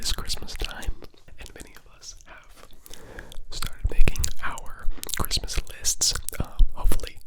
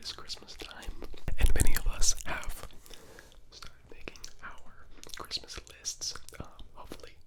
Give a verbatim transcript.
is Christmas time, and many of us have started making our Christmas lists. Um, hopefully